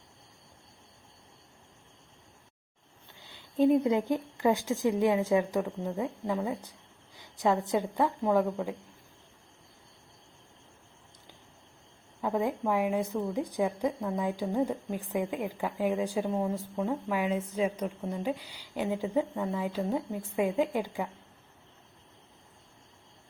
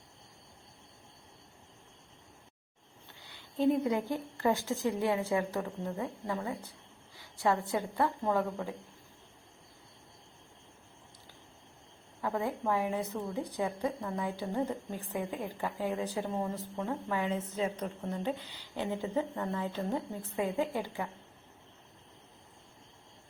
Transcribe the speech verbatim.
ഇനി ഇതിലേക്ക് ക്രഷ്ഡ് ചില്ലിയാണ് ചേർത്ത് കൊടുക്കുന്നത്. നമ്മൾ ചതച്ചെടുത്ത മുളക് പൊടി. അപ്പോൾ മയണൈസ് കൂടി ചേർത്ത് നന്നായിട്ടൊന്ന് ഇത് മിക്സ് ചെയ്ത് എടുക്കാം. ഏകദേശം ഒരു മൂന്ന് സ്പൂണ് മയണൈസ് ചേർത്ത് കൊടുക്കുന്നുണ്ട്. എന്നിട്ടിത് നന്നായിട്ടൊന്ന് മിക്സ് ചെയ്ത് എടുക്കാം.